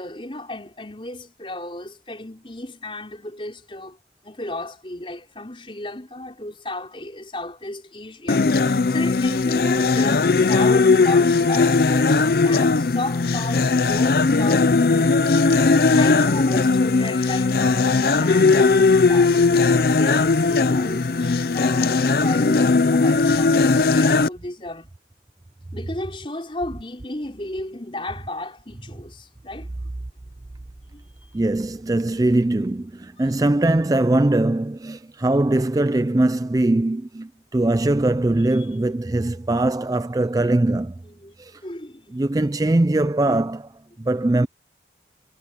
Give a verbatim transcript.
you know, and, and who is uh, spreading peace and the Buddhist uh, philosophy, like from Sri Lanka to South A- Southeast Asia. So his teachings are uh, proud without shouting, uh, soft, powerful, bold without ego, kind over children like Gandhi without violence. So uh, this is also, you know, like something uh, Buddhism, because it shows how deeply he believed in that path he chose, right? Yes, that's really true. And sometimes I wonder how difficult it must be to Ashoka to live with his past after Kalinga. You can change your path, but